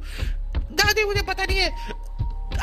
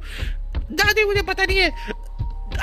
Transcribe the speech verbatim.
दादी मुझे पता नहीं है,